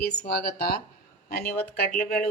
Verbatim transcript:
ಸ್ವಾಗತ. ನಾನು ಇವತ್ತು ಕಡಲೆಬೇಳೆ